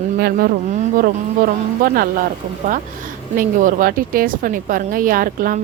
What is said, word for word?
உண்மையாலுமே ரொம்ப ரொம்ப ரொம்ப நல்லாயிருக்கும்ப்பா. நீங்கள் ஒரு வாட்டி டேஸ்ட் பண்ணி பாருங்கள். யாருக்கெல்லாம்